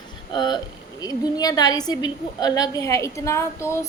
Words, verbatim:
दुनियादारी से बिल्कुल अलग है। इतना तो